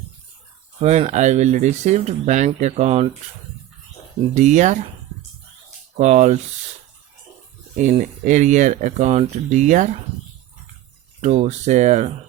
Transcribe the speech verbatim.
when I will receive bank account D R calls in area account D R to share